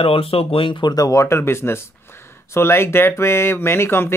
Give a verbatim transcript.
are also going for the water business. So like that way many companies